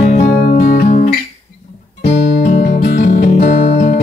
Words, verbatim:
(no speech)